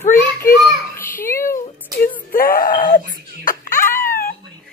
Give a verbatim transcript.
freaking cute is that?